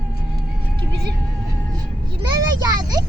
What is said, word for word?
Biz yine eve geldik.